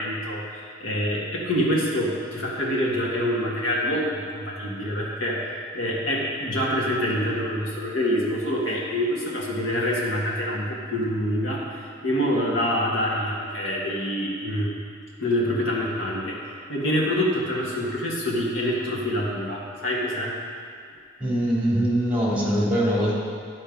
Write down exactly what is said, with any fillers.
Ehm, e quindi questo ti fa capire già che è un materiale molto incompatibile, perché eh, è già presente all'interno del nostro organismo, solo che in questo caso viene resa una catena un po' più lunga, in modo da dare anche dei, mh, delle proprietà meccaniche, e viene prodotto attraverso un processo di elettrofilatura. Sai cos'è? Mm, no, mi sembra poi una cosa.